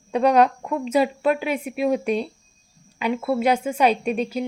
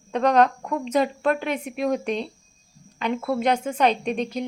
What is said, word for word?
तर बघा खूप झटपट रेसिपी होते आणि खूप जास्त साहित्य देखील